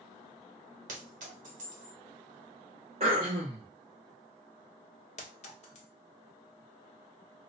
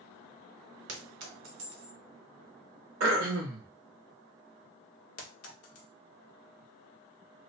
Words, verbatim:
(no speech)